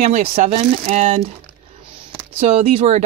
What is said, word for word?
family of seven, and so these were